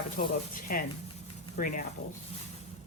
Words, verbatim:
a total of ten green apples.